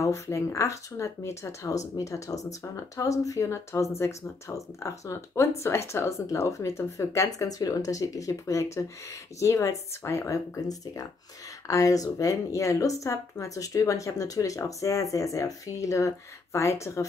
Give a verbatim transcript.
Lauflängen achthundert Meter, tausend Meter, tausendzweihundert, tausendvierhundert, tausendsechshundert, tausendachthundert und zweitausend Laufmetern für ganz, ganz viele unterschiedliche Projekte, jeweils zwei Euro günstiger. Also, wenn ihr Lust habt, mal zu stöbern, ich habe natürlich auch sehr, sehr, sehr viele weitere